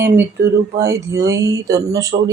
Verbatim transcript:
মৃত্যুরূপায় ধিয়ৈ তন্নশৌরি